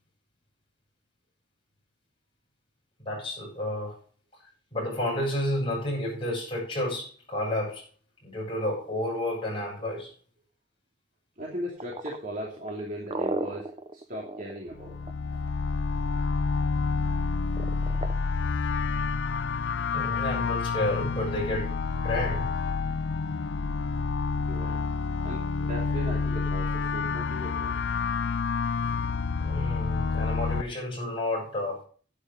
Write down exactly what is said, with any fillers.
That's uh, but the foundation is nothing if the structures collapse due to the overworked and employees. I think the structure collapses only when the employees stop caring about it. Mm, employees care, but they get drained. You're right. And that's when I think the bosses feel motivated. Mm, and the motivation should not uh,